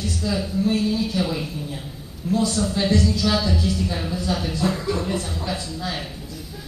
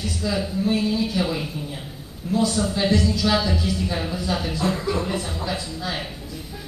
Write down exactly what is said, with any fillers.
Zis că nu e nimic heroic în ea. Nu o să vedeți niciodată chestii care vă vedeți la televizor, că vreți aruncați în aer.